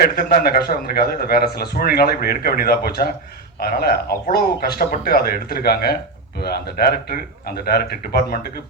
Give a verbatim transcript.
எடுத்திருந்தா இந்த கஷ்டம் இருந்திருக்காது. அது வேறு சில சூழ்நிலைகளால் இப்படி எடுக்க வேண்டியதாக போச்சா. அதனால் அவ்வளோ கஷ்டப்பட்டு அதை எடுத்திருக்காங்க. அந்த டைரக்டர் அந்த டைரக்டர் டிபார்ட்மெண்ட்டுக்கு